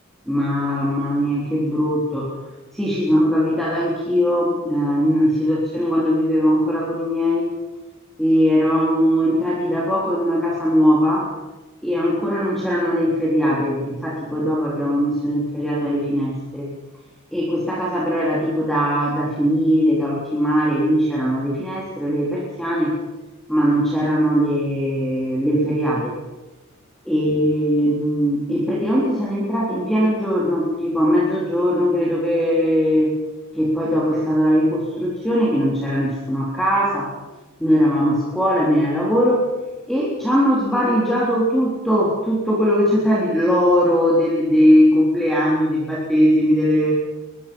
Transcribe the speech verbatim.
Ma mamma mia, che brutto. Sì, ci sono capitata anch'io, eh, in una situazione quando vivevo ancora con i miei e eravamo entrati da poco in una casa nuova e ancora non c'erano le inferriate, infatti poi dopo abbiamo messo le inferriate alle finestre. E questa casa però era tipo da, da finire, da ultimare, quindi c'erano le finestre, le persiane, ma non c'erano le, le inferriate. E, e praticamente sono entrata in pieno giorno, tipo a mezzogiorno, credo che, che poi dopo è stata la ricostruzione, che non c'era nessuno a casa, noi eravamo a scuola, me al lavoro e ci hanno svaneggiato tutto, tutto quello che c'è stato, l'oro dei, dei compleanni, dei battesimi, delle,